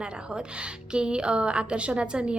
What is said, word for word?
आहोत की आकर्षणाचा नियम